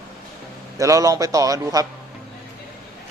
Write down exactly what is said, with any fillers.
เดี๋ยวเราลองไปต่อกันดูครับ